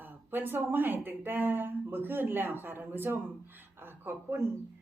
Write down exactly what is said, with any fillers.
เพิ่นส่งมาให้ตั้งแต่มื้อคืนแล้วค่ะท่านผู้ชมขอบคุณ